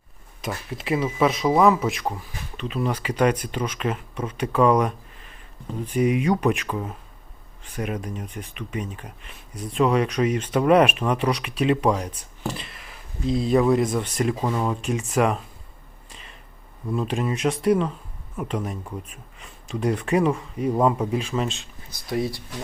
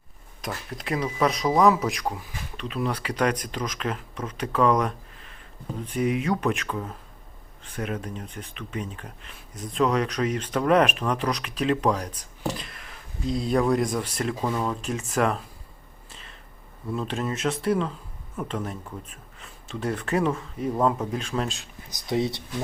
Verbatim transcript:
Так, підкинув першу лампочку. Тут у нас китайці трошки провтикали цією юпочкою всередині, оця ступенька. Із-за цього, якщо її вставляєш, то вона трошки тіліпається. І я вирізав з силиконового кільця внутрішню частину, ну тоненьку оцю, туди вкинув, і лампа більш-менш стоїть